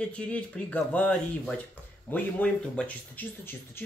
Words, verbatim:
Тереть, приговаривать. Моем, моем, труба чисто, чисто, чисто, чисто.